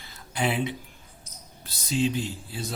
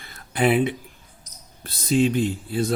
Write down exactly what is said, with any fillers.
and C B is